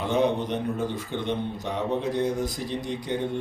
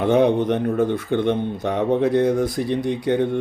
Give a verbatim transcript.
അതാവു തന്നുടെ ദുഷ്കൃതം താവക ചേതസ്സി ചിന്തിക്കരുത്.